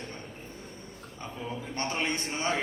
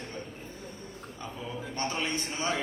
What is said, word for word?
അപ്പോൾ മാത്രമല്ല ഈ സിനിമ